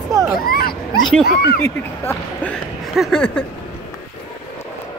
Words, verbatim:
Fuck. Do you want me to go?